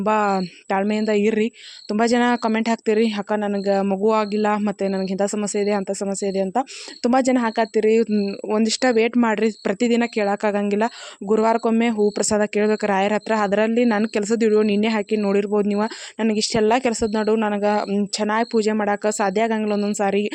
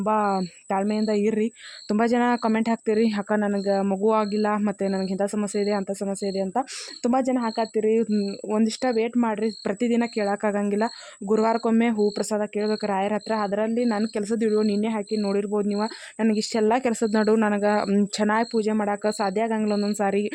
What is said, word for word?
ತುಂಬ ತಾಳ್ಮೆಯಿಂದ ಇರ್ರಿ. ತುಂಬ ಜನ ಕಮೆಂಟ್ ಹಾಕ್ತೀರಿ, ಅಕ್ಕ ನನಗೆ ಮಗು ಆಗಿಲ್ಲ ಮತ್ತು ನನಗೆ ಇಂಥ ಸಮಸ್ಯೆ ಇದೆ ಅಂಥ ಸಮಸ್ಯೆ ಇದೆ ಅಂತ ತುಂಬ ಜನ ಹಾಕಾತ್ತೀರಿ. ಒಂದಿಷ್ಟ ವೇಟ್ ಮಾಡಿರಿ, ಪ್ರತಿದಿನ ಕೇಳೋಕ್ಕಾಗಂಗಿಲ್ಲ. ಗುರುವಾರಕ್ಕೊಮ್ಮೆ ಹೂ ಪ್ರಸಾದ ಕೇಳಬೇಕು ರಾಯರ ಹತ್ರ. ಅದರಲ್ಲಿ ನನ್ನ ಕೆಲಸದ ವಿಡಿಯೋ ನಿನ್ನೆ ಹಾಕಿ ನೋಡಿರ್ಬೋದು ನೀವು. ನನಗೆ ಇಷ್ಟೆಲ್ಲ ಕೆಲಸದ ನಡು ನನಗೆ ಚೆನ್ನಾಗಿ ಪೂಜೆ ಮಾಡೋಕೆ ಸಾಧ್ಯ ಆಗಂಗಿಲ್ಲ ಒಂದೊಂದು ಸಾರಿ.